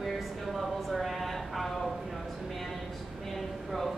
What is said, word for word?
where skill levels are at, how, you know, to manage, manage growth